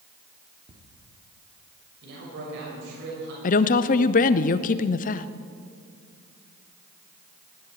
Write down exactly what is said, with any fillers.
I don't offer you brandy, you're keeping the fat.